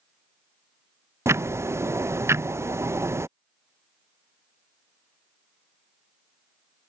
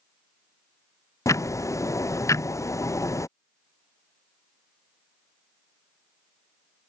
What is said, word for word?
(no speech)